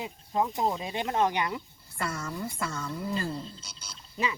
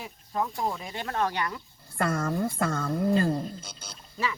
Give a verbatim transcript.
สองโตได้ได้มันออกอย่างสามสามหนึ่งนั่น